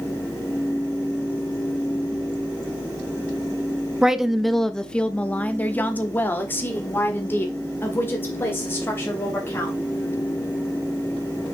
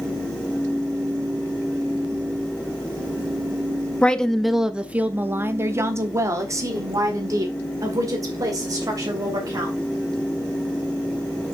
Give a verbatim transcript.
Right in the middle of the field malign, there yawns a well exceeding wide and deep, of which its place the structure will recount.